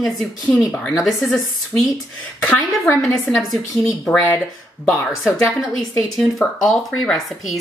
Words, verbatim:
a zucchini bar. Now this is a sweet, kind of reminiscent of zucchini bread bar. So definitely stay tuned for all three recipes.